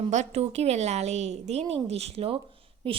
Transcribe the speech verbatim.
Number టూకి వెళ్ళాలి. దీని ఇంగ్లీష్లో వి